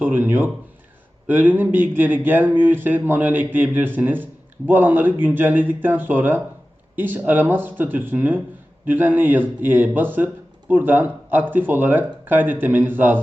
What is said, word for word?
Sorun yok. Öğrenim bilgileri gelmiyor ise manuel ekleyebilirsiniz. Bu alanları güncelledikten sonra iş arama statüsünü düzenleye basıp buradan aktif olarak kaydet demeniz lazım.